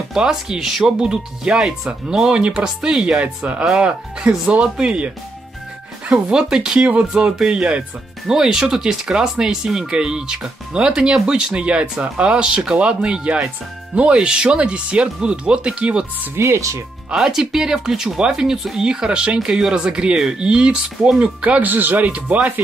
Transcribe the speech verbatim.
Пасхи еще будут яйца, но не простые яйца, а золотые. Вот такие вот золотые яйца. Ну, а еще тут есть красное и синенькое яичко. Но это не обычные яйца, а шоколадные яйца. Ну, а еще на десерт будут вот такие вот свечи. А теперь я включу вафельницу и хорошенько ее разогрею. И вспомню, как же жарить вафель.